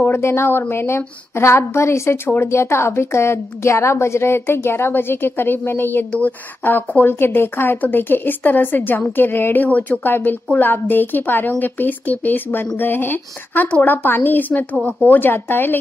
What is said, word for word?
छोड़ देना। और मैंने रात भर इसे छोड़ दिया था। अभी ग्यारह बज रहे थे, ग्यारह बजे के करीब मैंने ये दूध खोल के देखा है तो देखिए इस तरह से जम के रेडी हो चुका है। बिल्कुल आप देख ही पा रहे होंगे पीस के पीस बन गए हैं। हाँ थोड़ा पानी इसमें हो जाता है